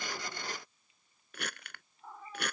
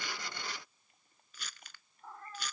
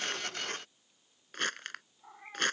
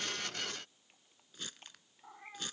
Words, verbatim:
(no speech)